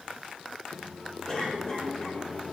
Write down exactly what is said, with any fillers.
(no speech)